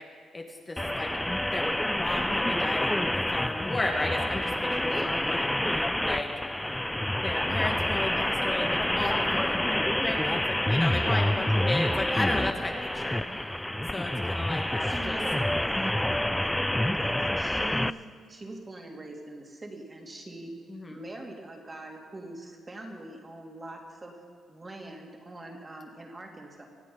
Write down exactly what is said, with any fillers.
It's this, like, their mom probably died on the farm, wherever, I guess I'm just making it up, but, like, their parents probably passed away, like, all before grandkids, like, you know, they probably have a bunch of kids, like, I don't know, that's my picture. So it's kinda like, that's just She was born and raised in the city, and she mhm. married a guy whose family owned lots of land on um, in Arkansas.